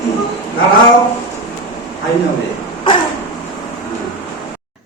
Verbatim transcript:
দাঁড়াও, আইন হবে।